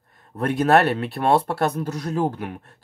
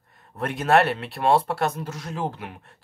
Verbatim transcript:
В оригинале Микки Маус показан дружелюбным,